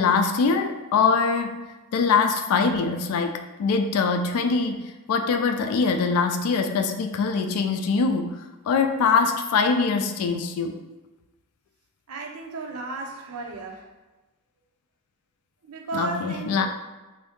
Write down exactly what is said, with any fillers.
last year or the last five years? Like, did uh, twenty, whatever the year, the last year specifically changed you, or past five years changed you? I think so last one year because Okay. in La-